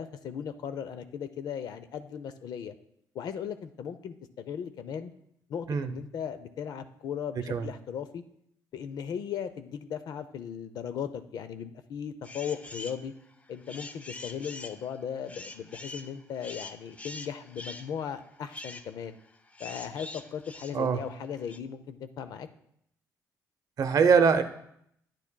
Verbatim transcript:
فسيبوني أقرر أنا كده، كده يعني قد المسؤولية. وعايز أقول لك أنت ممكن تستغل كمان نقطة إن إمم. أنت بتلعب كورة إيه بشكل كمان؟ احترافي، بإن هي تدّيك دفعة في ال درجاتك، يعني بيبقى في تفوّق رياضي، أنت ممكن تستغل الموضوع ده ب ب بحيث إن أنت يعني تنجح بمجموع أحسن كمان، فهل فكّرت في حاجة زي دي أو آه. حاجة زي دي ممكن تنفع معاك؟ الحقيقة لأ.